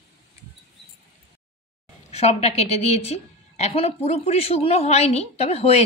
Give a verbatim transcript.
সবটা কেটে দিয়েছি, এখনও পুরোপুরি শুকনো হয়নি, তবে হয়ে